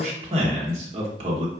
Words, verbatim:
plans of public